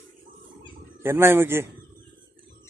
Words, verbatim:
เห็นไหมเมื่อกี้